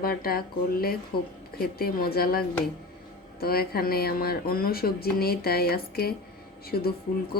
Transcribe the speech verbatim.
বাটা করলে খুব খেতে মজা লাগবে। তো এখানে আমার অন্য সবজি নেই, তাই আজকে শুধু ফুলকপি